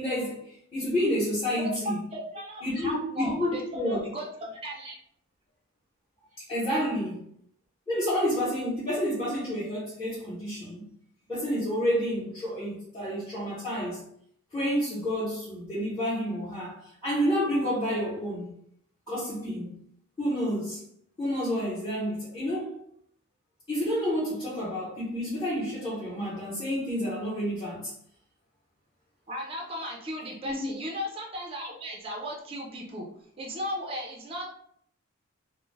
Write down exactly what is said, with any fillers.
There's, it will be in a society. You don't People know. they don't know because to another Exactly. Maybe someone is passing, the person is passing through a health, health condition. The person is already in, tra- in that is traumatized, praying to God to deliver him or her, and you now bring up that your own gossiping. Who knows? Who knows what is wrong with you know? If you don't know what to talk about people, it's better you shut up your mouth than saying things that are not relevant. and now come and kill the person. You know, sometimes our words are what kill people. It's not. Uh, it's not